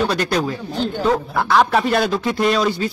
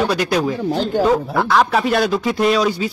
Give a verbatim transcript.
को देखते हुए। तो आप काफी ज्यादा दुखी थे और इस बीच